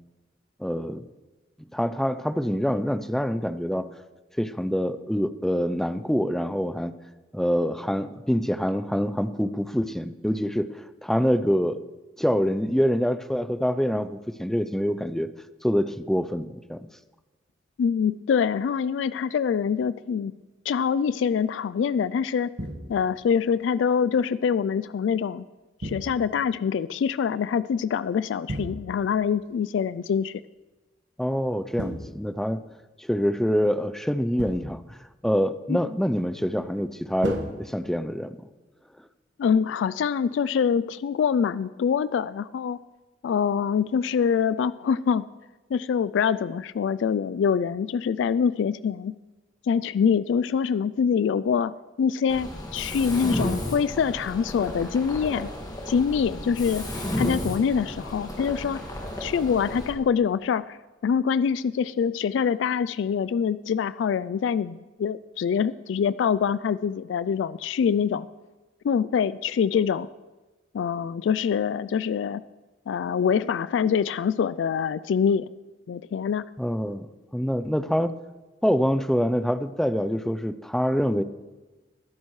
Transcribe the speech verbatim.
呃，他他他不仅让让其他人感觉到非常的恶呃难过，然后还呃还并且还还还不不付钱，尤其是他那个叫人约人家出来喝咖啡，然后不付钱这个行为，我感觉做的挺过分的这样子。嗯，对，然后因为他这个人就挺招一些人讨厌的，但是呃，所以说他都就是被我们从那种学校的大群给踢出来的，他自己搞了个小群，然后拉了一一些人进去。哦，这样子，那他确实是呃声名远扬。呃，那那你们学校还有其他像这样的人吗？嗯，好像就是听过蛮多的，然后呃，就是包括就是我不知道怎么说，就有有人就是在入学前在群里就说什么自己有过一些去那种灰色场所的经验经历，就是他在国内的时候，他就说去过啊，他干过这种事儿。然后关键是这是学校的大群，有这么几百号人在里面，就直接直接曝光他自己的这种去那种付费去这种，嗯，就是就是呃违法犯罪场所的经历。我的天呐！嗯，那那他曝光出来，那他的代表就说是他认为